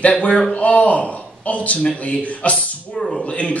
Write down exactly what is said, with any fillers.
that we're all ultimately a swirl in